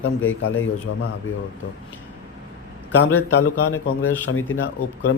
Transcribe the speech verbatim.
ગઈકાલે યોજવામાં આવ્યો હતો. કામરેજ તાલુકા અને કોંગ્રેસ સમિતિના ઉપક્રમે